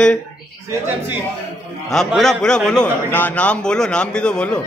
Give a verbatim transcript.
हाँ पूरा पूरा बोलो ना, नाम बोलो, नाम भी तो बोलो।